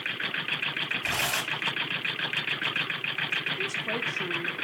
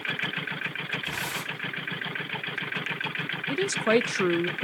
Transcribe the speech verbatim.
It is quite true.